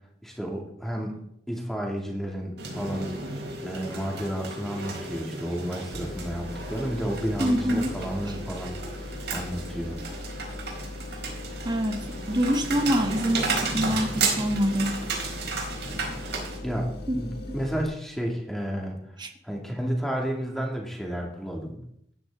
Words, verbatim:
İşte o hem itfaiyecilerin falan e, macerasını anlatıyor. İşte o olay sırasında yaptıkları. Bir de o binanın içinde kalanları falan anlatıyor. Evet. Duymuştum ama izlemek hiç olmadı. Ya mesela şey, e, hani kendi tarihimizden de bir şeyler bulalım.